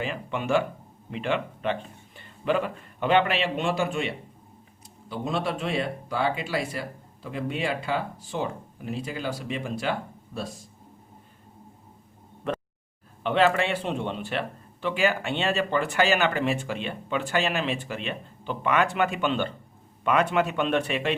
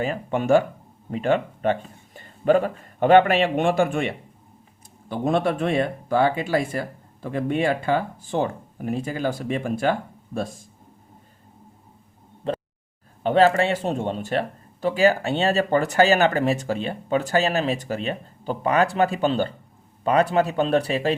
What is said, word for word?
અહીંયા પંદર મીટર રાખીએ, બરાબર। હવે આપણે અહીંયા ગુણોત્તર જોઈએ તો ગુણોત્તર જોઈએ તો આ કેટલાય છે તો કે બે અઠા સોળ અને નીચે કેટલા આવશે બે પંચા દસ, બરાબર। હવે આપણે અહીંયા શું જોવાનું છે તો કે અહીંયા જે પડછાયાને આપણે મેચ કરીએ, પડછાયાને મેચ કરીએ તો પાંચમાંથી પંદર પાંચમાંથી પંદર છે એ કઈ